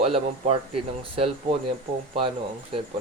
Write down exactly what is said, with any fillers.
alam ang party ng cellphone, yan po paano ang cellphone.